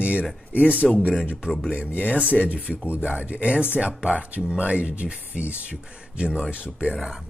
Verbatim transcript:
Esse é o grande problema, e essa é a dificuldade, essa é a parte mais difícil de nós superarmos.